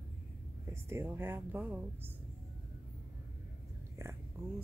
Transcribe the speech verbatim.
They still have bulbs. Got ooze.